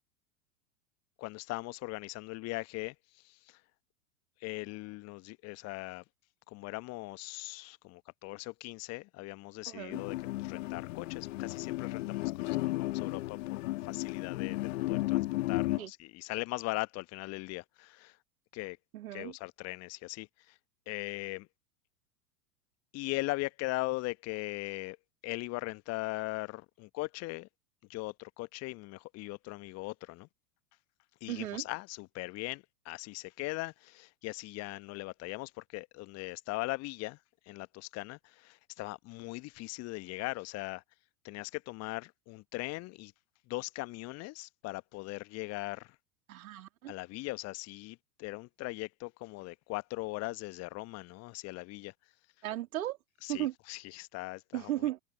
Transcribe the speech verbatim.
cuando estábamos organizando el viaje, él nos, di- o sea, como éramos como catorce o quince, habíamos Ujú. decidido de que pues, rentar coches. Casi siempre rentamos coches cuando vamos a Europa por facilidad de, de poder Sí. transportarnos y, y sale más barato al final del día que, que Ujú. usar trenes y así. Eh, y él había quedado de que él iba a rentar un coche, yo otro coche y, mi mejo- y otro amigo otro, ¿no? Y dijimos, Ujú. ah, súper bien, así se queda y así ya no le batallamos porque donde estaba la villa, en la Toscana, estaba muy difícil de llegar, o sea, tenías que tomar un tren y dos camiones para poder llegar a la villa, o sea, sí, era un trayecto como de cuatro horas desde Roma, ¿no? Hacia la villa. ¿Tanto? Sí, sí, está, estaba muy,